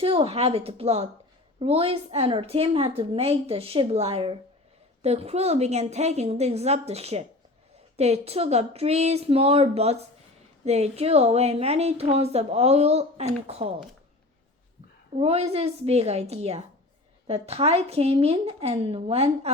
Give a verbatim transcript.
too happy to plot. Royce and her team had to make the ship lighter. The crew began taking things up the ship. They took up three small boats. They drew away many tons of oil and coal. Royce's big idea. The tide came in and went out.